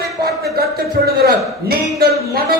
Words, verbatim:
பார்த்து கர்த்தர் சொல்லுகிறார், நீங்கள் மன